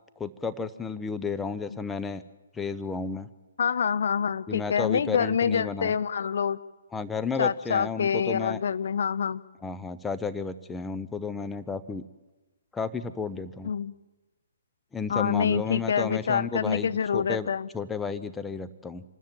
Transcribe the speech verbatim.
खुद का personal view दे रहा हूँ, जैसा मैंने रेज हुआ हूँ मैं, हाँ हाँ हाँ हाँ, कि मैं ठीक तो है। अभी नहीं, घर पेरेंट में नहीं बना जैसे हूँ। मान लो हाँ, घर में बच्चे चाचा हैं के, उनको तो या मैं, घर में, हाँ हाँ। हाँ हाँ, चाचा के बच्चे हैं उनको तो मैंने काफ़ी काफ़ी सपोर्ट देता हूँ। हम्म। इन सब हाँ नहीं, मामलों में ठीक मैं है, तो हमेशा विचार उनको करने भाई, की छोटे जरूरत है। छोटे भाई की तरह ही रखता हूँ।